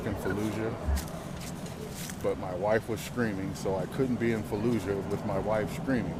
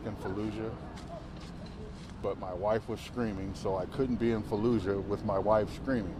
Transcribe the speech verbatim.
in Fallujah, but my wife was screaming, so I couldn't be in Fallujah with my wife screaming.